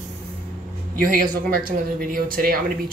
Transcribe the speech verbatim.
Yo, hey guys, welcome back to another video. Today I'm going to be